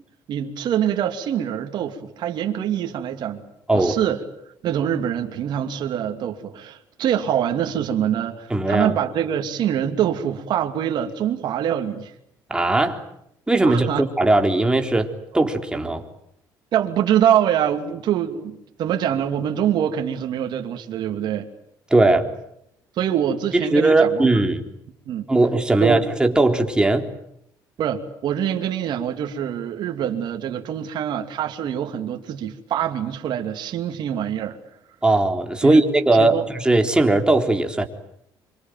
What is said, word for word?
你吃的那个叫杏仁豆腐，它严格意义上来讲不哦，是那种日本人平常吃的豆腐。最好玩的是什么呢？他们什么呀？把这个杏仁豆腐划归了中华料理。啊？为什么叫中华料理？因为是豆制品吗？但不知道呀，就怎么讲呢？我们中国肯定是没有这东西的，对不对？对，所以我之前跟你其实讲过，嗯，嗯，我什么呀？就我是豆制品。不是，我之前跟你讲过，就是日本的这个中餐啊，它是有很多自己发明出来的新兴玩意儿，哦，所以那比如说，个就是杏仁豆腐也算。